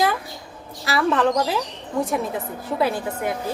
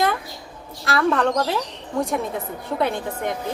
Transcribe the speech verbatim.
আম ভালোভাবে মুছে নিতেছি, শুকাই নিতেছি আর কি।